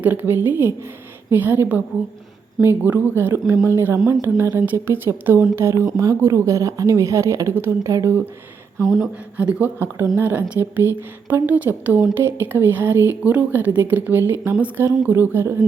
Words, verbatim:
దగ్గరికి వెళ్ళి విహారీ బాబు మీ గురువు గారు మిమ్మల్ని రమ్మంటున్నారని చెప్పి చెప్తూ ఉంటారు. మా గురువు గారా అని విహారీ అడుగుతుంటాడు. అవును అదిగో అక్కడ ఉన్నారు అని చెప్పి పండు చెప్తూ ఉంటే ఇక విహారీ గురువు గారి దగ్గరికి వెళ్ళి నమస్కారం గురువుగారు